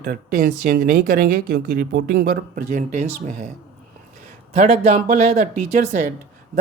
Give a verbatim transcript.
Tense change नहीं करेंगे क्योंकि रिपोर्टिंग वर्ब प्रेजेंट टेंस में है। थर्ड एग्जाम्पल है द टीचर सेड